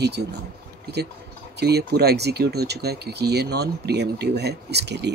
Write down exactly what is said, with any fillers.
ही क्यों ना हो, ठीक है। क्यों ये पूरा एग्जीक्यूट हो चुका है, क्योंकि ये नॉन प्रीएम्प्टिव है इसके लिए।